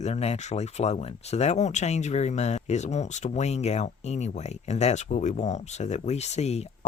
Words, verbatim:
they're naturally flowing. So that won't change very much. It wants to wing out anyway, and that's what we want, so that we see